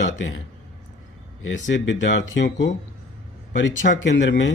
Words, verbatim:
जाते हैं। ऐसे विद्यार्थियों को परीक्षा केंद्र में